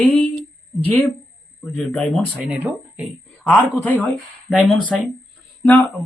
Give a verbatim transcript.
এই যে diamond sign এলো এই আর কোথায় হয় ডায়মন্ড সাইন না